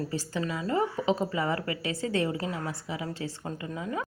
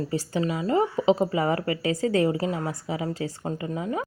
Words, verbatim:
అనిపిస్తున్నాను. ఒక ఫ్లవర్ పెట్టేసి దేవుడికి నమస్కారం చేసుకుంటున్నాను.